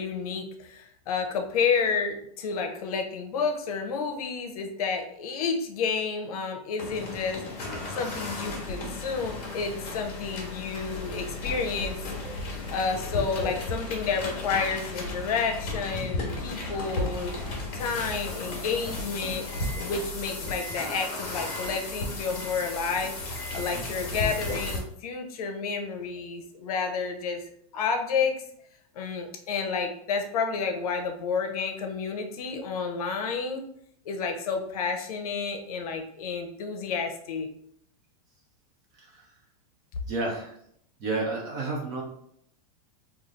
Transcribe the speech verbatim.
unique uh, compared to like collecting books or movies is that each game um, isn't just something you consume, it's something you experience. Uh, so like something that requires interaction, people, time, engagement, which makes like the act of like collecting feel more alive, uh, like you're gathering future memories rather just objects. Um, and like that's probably like why the board game community online is like so passionate and like enthusiastic. Yeah, yeah. I I have not